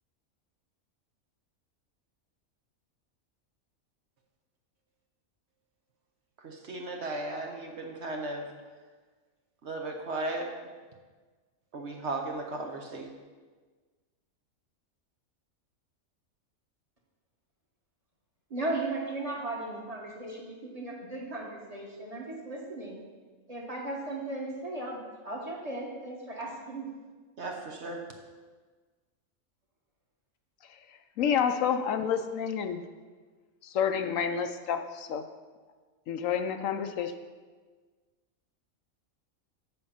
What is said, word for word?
Christina, Diane, you've been kind of a little bit quiet. Are we hogging the conversation? No, you're not, you're not hogging the conversation. You're keeping up a good conversation. I'm just listening. If I have something to say, I'll, I'll jump in. Thanks for asking. Yeah, for sure. Me also. I'm listening and sorting mindless stuff, so enjoying the conversation.